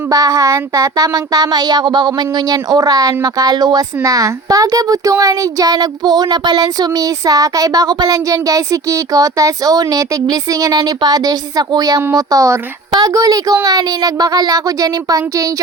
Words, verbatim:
Bahan ta, tamang-tama iya ko ba kuman ngunyan oran, makaluwas na. Pagabot ko nga ni dyan, nagpuo na palang sumisa, kaiba ko palang dyan guys si Kiko, tas une, tigblisingan na ni Father si sa kuyang motor. Paguli ko nga ni, nagbakal na ako dyan yung pang change